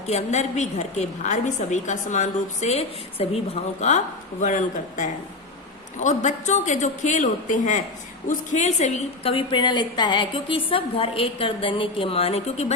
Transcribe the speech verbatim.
के अंदर भी, घर के बाहर भी सभी का समान रूप से सभी भावों का वर्णन करता है। और बच्चों के जो खेल होते हैं उस खेल से भी कवि प्रेरणा लेता है, क्योंकि सब घर एक कर देने के माने, क्योंकि